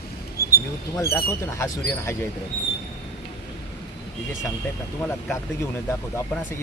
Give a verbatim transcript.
मी तुम्हाला दाखवतो ना, हा सूर्य आणि हा जयद्रथ, हे जे सांगतायत ना तुम्हाला, कागद घेऊनच दाखवतो आपण. असं